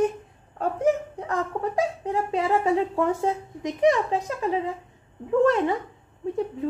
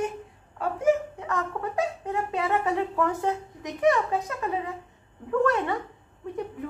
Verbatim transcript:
अपने आपको पता है मेरा प्यारा कलर कौन सा है? देखिए आप कैसा कलर है, ब्लू है ना, मुझे ब्लू